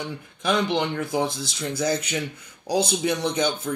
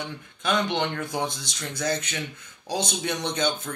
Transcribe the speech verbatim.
Comment below on your thoughts of this transaction. Also be on the lookout for